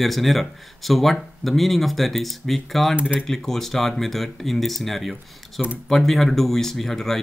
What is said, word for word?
there's an error. So what the meaning of that is, we can't directly call start method in this scenario. So what we have to do is we have to write